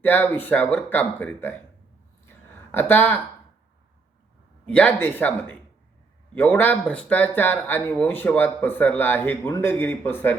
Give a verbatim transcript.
त्या विषयावर काम करीत आहे. आता या देशामध्ये एवढा भ्रष्टाचार आणि वंशवाद पसरला आहे, गुंडगिरी पसरली